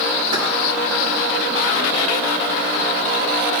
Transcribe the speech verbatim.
(no speech)